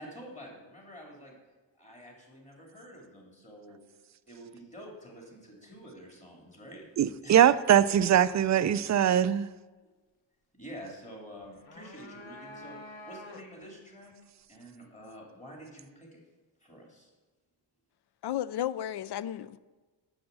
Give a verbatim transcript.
told by them. Remember, I was like, I actually never heard of them, so it would be dope to listen to two of their songs, right? Yep, that's exactly what you said. Yeah, so uh, appreciate you, Regan. So what's the name of this track, and uh, why did you pick it for us? Oh, no worries. I'm